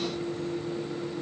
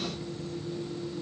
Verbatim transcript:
(no speech)